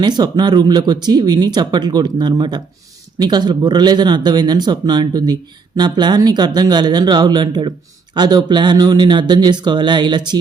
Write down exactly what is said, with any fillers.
స్వప్న రూమ్లోకి వచ్చి విని చప్పట్లు కొడుతుంది అనమాట. నీకు అసలు బుర్రలేదని అర్థమైందని స్వప్న అంటుంది. నా ప్లాన్ నీకు అర్థం కాలేదని రాహుల్ అంటాడు. అదో ప్లాను, నేను అర్థం చేసుకోవాలా, ఇలా